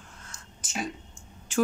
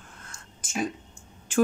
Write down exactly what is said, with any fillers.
two